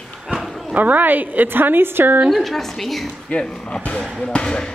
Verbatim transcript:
All right, it's Honey's turn. Trust me. Get off there. Get off there.